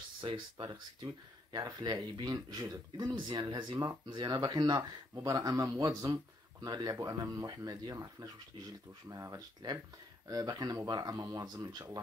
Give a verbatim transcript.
بالصيص طريق سكتوي يعرف لاعبين جدد. اذا مزيان الهزيمه مزيانه. باقي لنا مباراه امام واتزم، كنا غنلعبوا امام المحمديه، ما عرفناش واش تاجلت واش ما غاديش تلعب. باقي لنا مباراه امام واتزم ان شاء الله